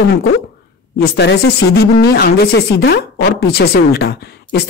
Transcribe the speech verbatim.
हमको इस तरह से सीधी बुननी है, आगे से सीधा और पीछे से उल्टा। इस